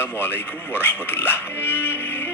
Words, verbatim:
আসসালামু আলাইকুম ওয়া রাহমাতুল্লাহ।